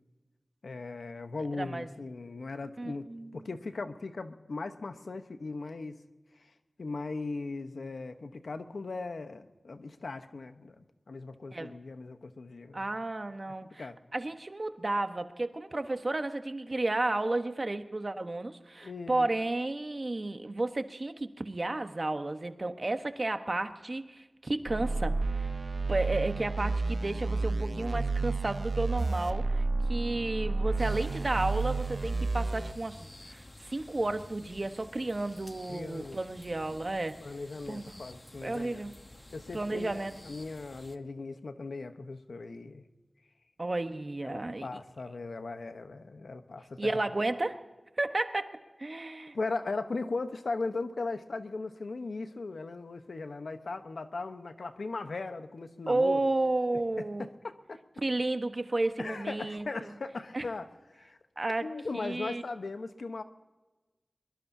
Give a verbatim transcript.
é, volume, era mais... assim, não era... Hum. Porque fica, fica mais maçante e mais, e mais é, complicado quando é estático, né? A mesma coisa é. todo dia, a mesma coisa todo dia. Ah, não. É a gente mudava, porque como professora, né, você tinha que criar aulas diferentes para os alunos, hum. porém, você tinha que criar as aulas. Então, essa que é a parte que cansa. É, que é a parte que deixa você um pouquinho mais cansado do que o normal, que você, além de dar aula, você tem que passar, tipo, umas cinco horas por dia só criando Criando. planos de aula. É. Planejamento, quase. É horrível. Eu Planejamento. A minha, a minha digníssima também é professora e... Olha... Ela passa, e... ela, ela, ela passa. E ela aguenta? Ela, ela, por enquanto, está aguentando porque ela está, digamos assim, no início, ela, ou seja, ela ainda está, ainda está naquela primavera do começo do namoro. Oh, que lindo que foi esse momento. Aqui... Mas nós sabemos que uma